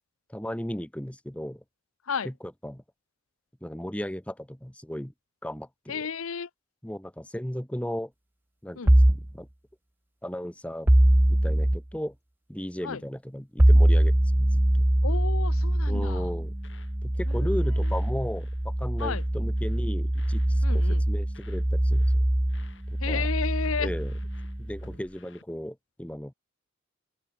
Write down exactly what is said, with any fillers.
たまに見に行くんですけど、はい。結構やっぱ、なんか盛り上げ方とかすごい頑張って、へえ。もうなんか専属の、なんうん。ていうんですかね、あアナウンサーみたいな人と ディージェー はい。みたいな人がいて盛り上げるんですよね、ずっおー、そうなんだ。と。うん。で結構ルールとかもわかんないはい。人向けにいちいちこううんうん。説明してくれたりするんですよ。とか、へえ。ええ、電光掲示板にこう、今の